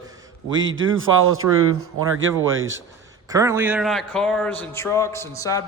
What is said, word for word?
we do follow through on our giveaways. Currently, they're not cars and trucks and side